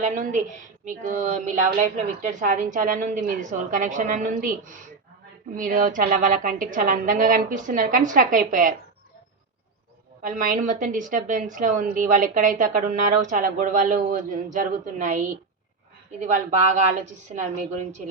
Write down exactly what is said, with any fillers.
అని ఉంది, మీకు మీ లవ్ లైఫ్లో విక్టరీ సాధించాలని ఉంది, మీది సోల్ కనెక్షన్ అని ఉంది, మీరు చాలా వాళ్ళ కంటికి చాలా అందంగా కనిపిస్తున్నారు కానీ స్ట్రక్ అయిపోయారు. వాళ్ళ మైండ్ మొత్తం డిస్టర్బెన్స్లో ఉంది. వాళ్ళు ఎక్కడైతే అక్కడ ఉన్నారో చాలా గొడవలు జరుగుతున్నాయి. ఇది వాళ్ళు బాగా ఆలోచిస్తున్నారు మీ గురించి.